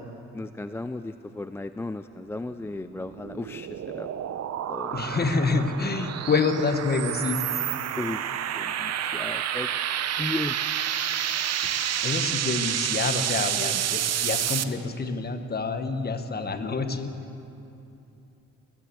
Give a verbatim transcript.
Nos cansamos, listo, Fortnite. No, nos cansamos de Brawlhalla. Uff, ese era todo. Juego tras juego, sí. Uy, eso sí fue viciado, o sea, había días completos que yo me levantaba y hasta la noche.